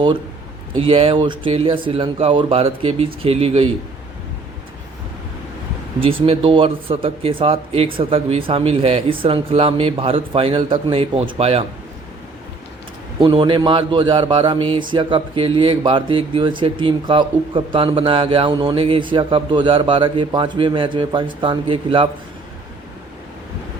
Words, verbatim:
और यह ऑस्ट्रेलिया, श्रीलंका और भारत के बीच खेली गई, जिसमें दो अर्धशतक के साथ एक शतक भी शामिल है। इस श्रृंखला में भारत फाइनल तक नहीं पहुंच पाया। उन्होंने मार्च दो हज़ार बारह में एशिया कप के लिए एक भारतीय एक दिवसीय टीम का उप कप्तान बनाया गया। उन्होंने एशिया कप दो हज़ार बारह के पांचवें मैच में पाकिस्तान के खिलाफ